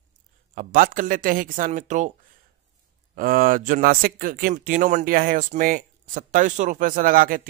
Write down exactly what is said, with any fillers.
अब बात कर लेते हैं किसान मित्रों, जो नासिक की तीनों मंडियां हैं उसमें सत्ताईस सौ रुपये से लगा के